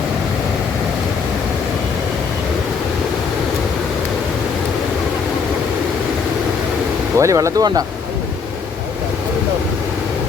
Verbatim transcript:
ഓലി വെള്ളത്ത് പോണ്ട.